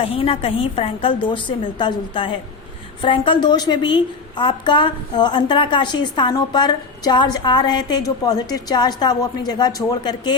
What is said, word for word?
कहीं ना कहीं फ्रैंकल दोष से मिलता जुलता है। फ्रैंकल दोष में भी आपका अंतराकाशीय स्थानों पर चार्ज आ रहे थे, जो पॉजिटिव चार्ज था वो अपनी जगह छोड़ करके